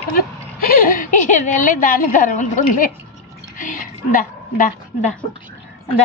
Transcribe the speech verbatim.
ఇది వెళ్ళి దాన్ని తరుముతుంది. దా దా దా